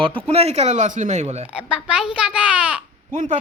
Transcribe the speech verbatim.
অ তো কোনে শিকালে ল'ৰা ছোৱালী মাৰিবলৈ? পাপাই শিকাতে। কোন